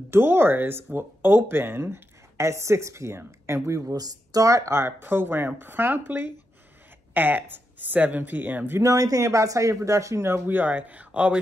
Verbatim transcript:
Doors will open at six p m and we will start our program promptly at seven p m If you know anything about Tahir Production, you know we are always